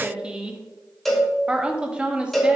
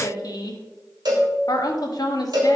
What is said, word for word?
said he. "Our Uncle John is dead.